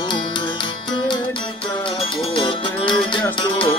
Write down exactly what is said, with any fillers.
Dedicado, bellas